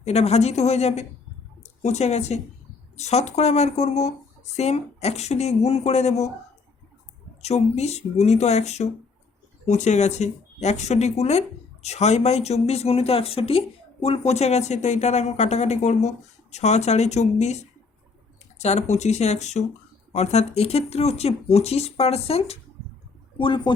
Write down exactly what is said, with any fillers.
এটা ভাজিত হয়ে যাবে, মুছে গেছে। শতকরা বার করব, সেম একশো দিয়ে গুণ করে দেব, চব্বিশ গুণিত একশো, মুছে গেছে। একশোটি কুলের ছয় বাই চব্বিশ গুণিত একশোটি কুল পচে গেছে। তো এটা দেখো কাটাকাটি করব, ছ চারে চব্বিশ, চার পঁচিশে একশো, অর্থাৎ এক্ষেত্রে হচ্ছে পঁচিশ পার্সেন্ট কুল